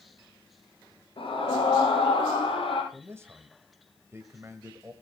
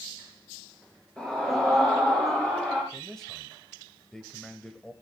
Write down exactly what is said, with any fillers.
For this hunt, they commanded all